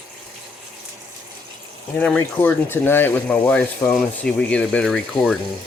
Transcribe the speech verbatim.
And I'm recording tonight with my wife's phone and see if we get a better recording.